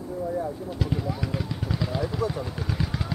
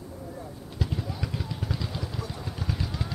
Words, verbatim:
అయ్యా